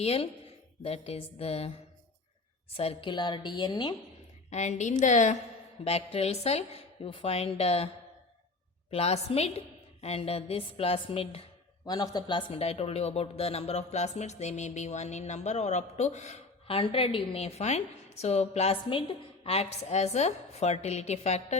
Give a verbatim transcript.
that is the circular D N A, and in the bacterial cell you find uh, plasmid, and uh, this plasmid, one of the plasmid, I told you about the number of plasmids, they may be one in number or up to one hundred you may find. So plasmid acts as a fertility factor.